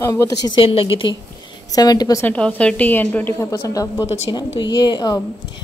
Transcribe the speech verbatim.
बहुत अच्छी सेल लगी थी, seventy percent of, thirty and twenty five percent of, बहुत अच्छी ना। तो ये